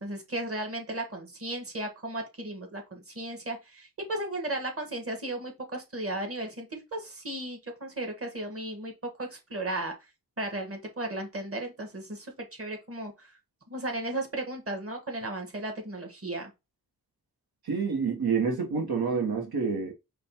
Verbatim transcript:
Entonces, ¿qué es realmente la conciencia? ¿Cómo adquirimos la conciencia? Y pues en general la conciencia ha sido muy poco estudiada a nivel científico. Sí, yo considero que ha sido muy, muy poco explorada para realmente poderla entender. Entonces es súper chévere como, como salen esas preguntas, ¿no? Con el avance de la tecnología. Sí, y, y en ese punto, ¿no? Además que